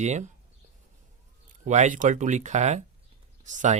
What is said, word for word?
Y equal to लिखा है sign